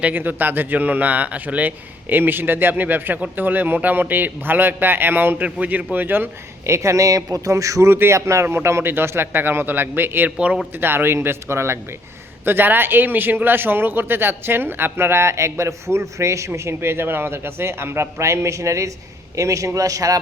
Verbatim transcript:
এটা কিন্তু তাদের জন্য না। আসলে এই মেশিনটা দিয়ে আপনি ব্যবসা করতে হলে মোটামুটি ভালো একটা অ্যামাউন্টের পুঁজির প্রয়োজন। এখানে প্রথম শুরুতেই আপনার মোটামুটি দশ লাখ টাকার মতো লাগবে, এর পরবর্তীতে আরও ইনভেস্ট করা লাগবে। তো যারা এই মেশিনগুলো সংগ্রহ করতে চাচ্ছেন আপনারা একবারে ফুল ফ্রেশ মেশিন পেয়ে যাবেন আমাদের কাছে। আমরা প্রাইম মেশিনারিজ এই মেশিনগুলো সারা